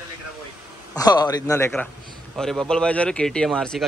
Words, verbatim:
और इतना लेकरा। और ये बबल भाई जा रहे के टी एम आर सी का